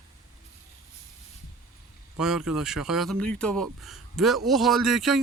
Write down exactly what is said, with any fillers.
Vay arkadaş ya, hayatımda ilk defa ve o haldeyken